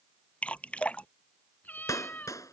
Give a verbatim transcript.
(no speech)